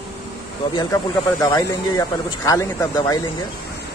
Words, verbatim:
तो अभी हल्का फुल्का पहले दवाई लेंगे या पहले कुछ खा लेंगे तब दवाई लेंगे।